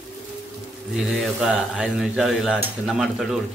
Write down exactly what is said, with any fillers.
దీని యొక్క ఐదు నిమిషాలు ఇలా చిన్న మంటతో